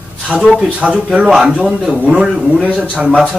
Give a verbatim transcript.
사주, 사주 별로 안 좋은데 운을, 운에서 잘 맞춰